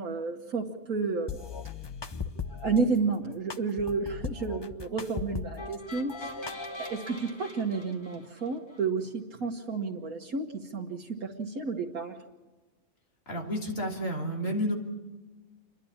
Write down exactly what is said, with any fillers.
euh, fort peu euh, un événement. Je, je, je reformule ma question. Est-ce que tu crois qu'un événement fort peut aussi transformer une relation qui semblait superficielle au départ? Alors oui, tout à fait. Hein. Même une